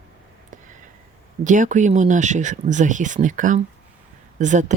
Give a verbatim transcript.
Дякуємо нашим захисникам за те,